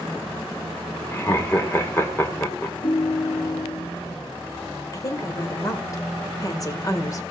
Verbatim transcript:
I think I read about pansy. Oh, no, it was